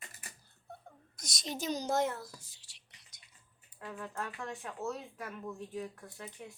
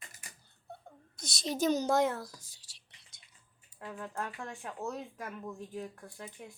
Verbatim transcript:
Bir şey diyeyim, bayağı kısacak bence. Evet arkadaşlar, o yüzden bu videoyu kısa kes